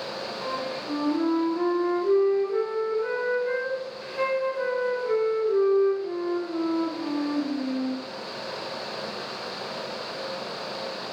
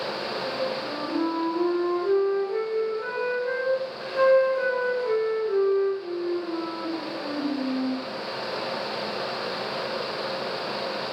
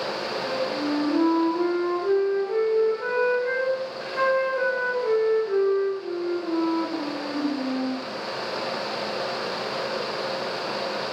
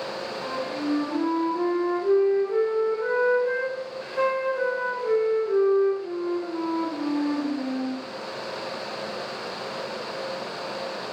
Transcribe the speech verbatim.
(no speech)